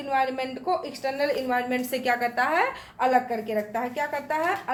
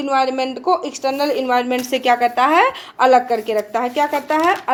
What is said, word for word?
Environment को external environment से क्या करता है, अलग करके रखता है। क्या करता है?